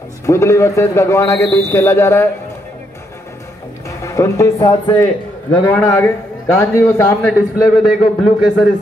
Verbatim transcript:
गुदली versus गगवाना के बीच खेला जा रहा है। उनतीस सात से गगवाना आगे। कांजी वो सामने डिस्प्ले पे देखो, ब्लू केसर